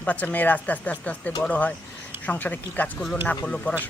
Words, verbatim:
বাচ্চা মেয়েরা আস্তে আস্তে আস্তে আস্তে বড় হয়, সংসারে কি কাজ করলো না করলো, পড়াশোনা